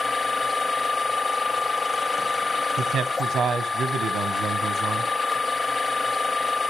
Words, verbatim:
He kept his eyes riveted on Zhang Dezhong.